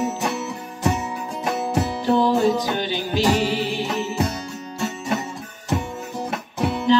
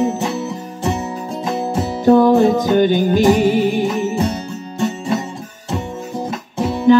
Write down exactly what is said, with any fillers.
though it's hurting me.